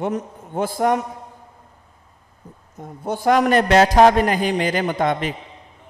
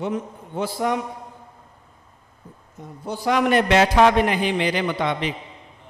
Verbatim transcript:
वो वो साम वो सामने बैठा भी नहीं मेरे मुताबिक,